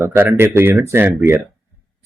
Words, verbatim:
Current యొక్క units ampere.